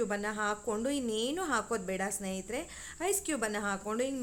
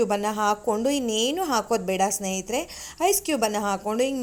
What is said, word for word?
ಕ್ಯೂಬನ್ನು ಹಾಕ್ಕೊಂಡು ಇನ್ನೇನು ಹಾಕೋದು ಬೇಡ ಸ್ನೇಹಿತರೆ. ಐಸ್ ಕ್ಯೂಬನ್ನು ಹಾಕ್ಕೊಂಡು